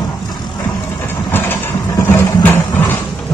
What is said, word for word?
(no speech)